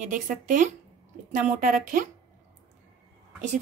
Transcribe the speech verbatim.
ये देख सकते हैं इतना मोटा रखें। इसी